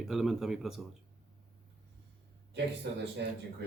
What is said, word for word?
elementami pracować. Dzięki serdecznie, dziękuję.